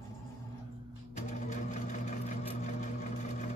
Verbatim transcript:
(no speech)